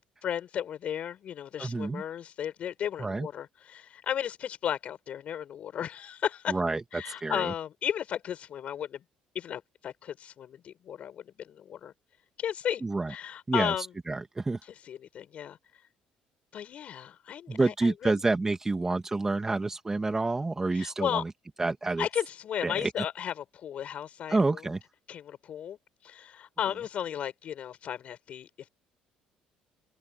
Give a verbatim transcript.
friends that were there, you know, they're Mhm. swimmers, they they they were in the Right. water. I mean, it's pitch black out there, and they're in the water. Right, that's scary. Um, even if I could swim, I wouldn't have even if if I could swim in deep water, I wouldn't have been in the water. Can't see. Right. Yeah, it's Um, too dark. can't see anything, yeah. But yeah, I n I But do I does really that make you want to learn how to swim at all, or you still well, wanna keep that at I can its swim. I bay? used to, uh, have a pool. The house I Oh, okay. owned came with a pool. Um, it Mhm. was only like, you know, five and a half feet, if